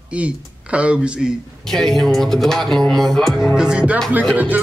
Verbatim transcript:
eat. Homies eat. K, he don't want the Glock no more. Cause he definitely could have just